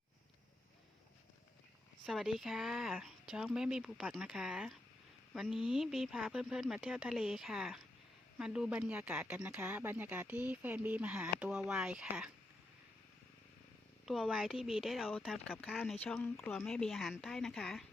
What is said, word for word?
สวัสดีค่ะช่องแม่บีปลูกผักนะคะวันนี้บีพาเพื่อนๆมาเที่ยวทะเลค่ะมาดูบรรยากาศกันนะคะบรรยากาศที่แฟนบีมาหาตัววายค่ะตัววายที่บีได้เราทำกับข้าวในช่องครัวแม่บีอาหารใต้นะคะ